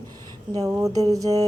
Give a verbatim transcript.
যা ওদের যে